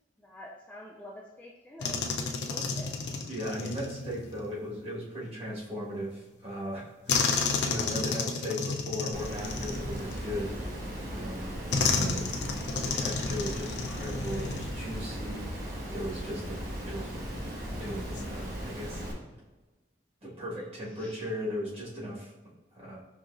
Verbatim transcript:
That sound love it steak dinner. Yeah, I mean that steak though, it was it was pretty transformative. Uh, I've never had steak before or after it was as good. The texture was just incredible. It was juicy. It was just it was, it was uh, I guess the perfect temperature. There was just enough